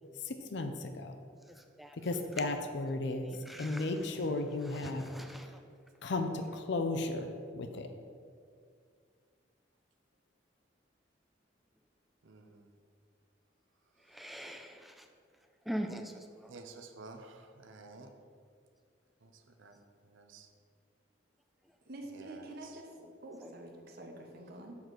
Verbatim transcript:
six months ago, because that's where it is. And make sure you have come to closure with it. Mm. Yes, as well. Yes, as well. Alright. Thanks for that, nurse. Miss Pia, can I just... Oh, sorry. Sorry, Griffin, go on.